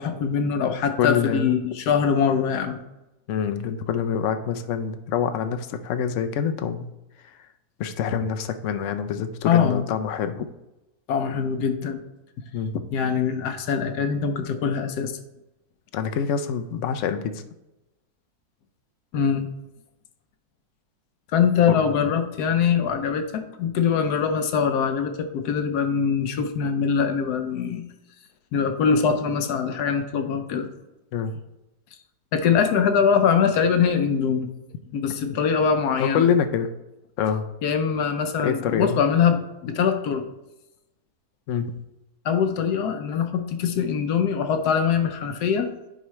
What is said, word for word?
منه لو حتى في كل الشهر مرة يعني. مم. انت كل ما يبقى معاك مثلا تروق على نفسك حاجة زي كده تقوم مش هتحرم نفسك منه يعني، بالذات بتقول إن اه، طعمه حلو. طعمه حلو جدا، مم. يعني من أحسن الأكلات اللي أنت ممكن تاكلها أساسا. أنا كده كده أصلا بعشق البيتزا. مم. فأنت لو جربت يعني وعجبتك ممكن نبقى نجربها سوا، لو عجبتك وكده نبقى نشوف نعملها، نبقى نبقى كل فترة مثلا على حاجة نطلبها وكده. مم. لكن الأكل الوحيد اللي بعرف أعملها تقريبا هي الإندومي، بس بطريقة بقى ما معينة. كلنا كده. اه. يا إما ايه مثلا بص الطريقة؟ بعملها بثلاث طرق. مم. أول طريقة إن أنا أحط كيس الإندومي وأحط عليه مية من الحنفية